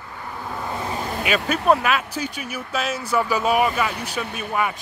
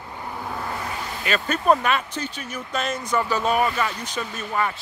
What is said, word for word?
If people not teaching you things of the Lord God, you shouldn't be watching.